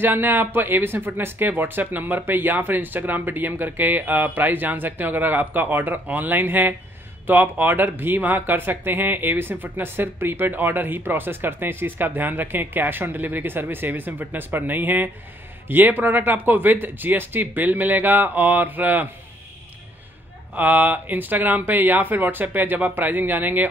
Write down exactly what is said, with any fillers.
जानना है आप एविसन फिटनेस के व्हाट्सएप नंबर पे या फिर इंस्टाग्राम पे डीएम करके प्राइस जान सकते हो। अगर आपका ऑर्डर ऑनलाइन है तो आप ऑर्डर भी वहां कर सकते हैं। एविसन फिटनेस सिर्फ प्रीपेड ऑर्डर ही प्रोसेस करते हैं, इस चीज़ का आप ध्यान रखें। कैश ऑन डिलीवरी की सर्विस एविसन फिटनेस पर नहीं है। ये प्रोडक्ट आपको विद जीएसटी बिल मिलेगा और इंस्टाग्राम पे या फिर व्हाट्सएप पे जब आप प्राइसिंग जानेंगे